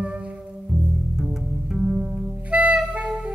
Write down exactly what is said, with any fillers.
(no speech)